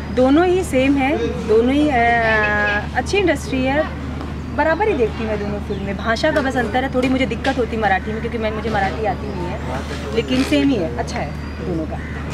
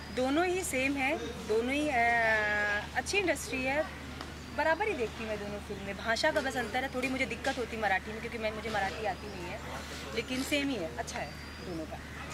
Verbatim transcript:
दोनों ही सेम है, दोनों ही अच्छी इंडस्ट्री है, बराबर ही देखती हूँ मैं दोनों फिल्म में। भाषा का बस अंतर है, थोड़ी मुझे दिक्कत होती मराठी में क्योंकि मैं मुझे मराठी आती नहीं है, लेकिन सेम ही है, अच्छा है दोनों का।